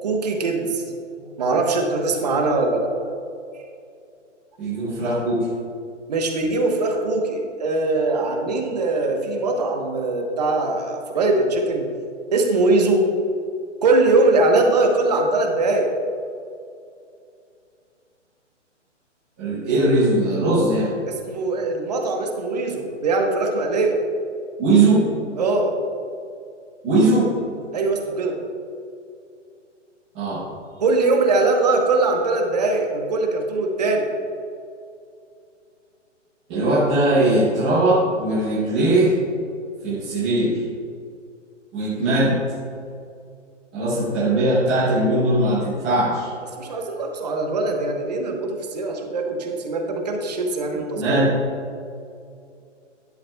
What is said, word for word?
كوكي كيدز، معرفش انت تسمع عنها ولا لا. بيجيبوا فراخ كوكي؟ مش بيجيبوا فراخ كوكي، آه عاملين آه في مطعم آه بتاع فرايد تشيكن اسمه ويزو. كل يوم الاعلان لا يقل عن ثلاث دقايق. ايه الريزو ده؟ رز يعني؟ اسمه المطعم اسمه ويزو، بيعمل فراخ مقليه. ويزو؟ اه ويزو؟ ايوه اسمه كده. اه كل يوم الاعلان لا يقل عن ثلاث دقايق من كل كرتون والتاني. الواد ده يتربط من رجليه في السرير ويتمد، خلاص التربيه بتاعت اليومين دول ما هتنفعش. بس مش عايزين نقصوا على الولد يعني، ليه نربطه في السرير عشان ياكل شيبسي؟ ما انت ما اكلتش شيبسي يعني وانت صغير.